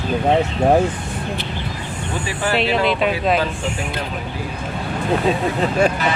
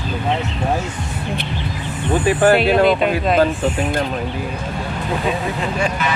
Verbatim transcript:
Okay guys, guys. Buti pa, see you later guys. Tingnan mo, hindi.